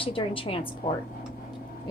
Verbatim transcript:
during transport.